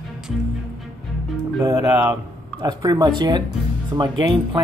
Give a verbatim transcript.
But uh, that's pretty much it. So my game plan